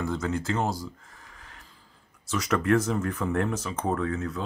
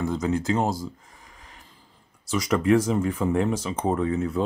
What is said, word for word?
wenn die Dinger so, so stabil sind wie von Nameless und Co. oder Universal,